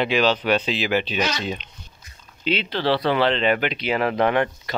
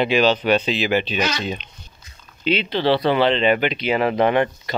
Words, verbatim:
के पास वैसे ही ये बैठी रहती है। ईद तो दोस्तों हमारे रैबिट की है ना दाना